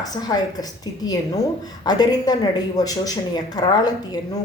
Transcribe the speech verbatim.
ಅಸಹಾಯಕ ಸ್ಥಿತಿಯನ್ನು, ಅದರಿಂದ ನಡೆಯುವ ಶೋಷಣೆಯ ಕರಾಳತೆಯನ್ನು